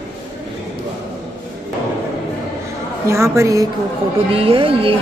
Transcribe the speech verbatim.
यहाँ पर एक फोटो दी है, ये